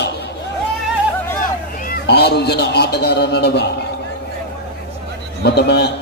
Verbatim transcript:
ಆರು ಜನ ಆಟಗಾರರ ನಡುವೆ ಮತ್ತೊಮ್ಮೆ